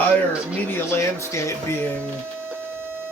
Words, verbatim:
entire media landscape being